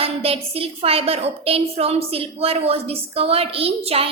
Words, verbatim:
that silk fiber obtained from silkworm was discovered in China.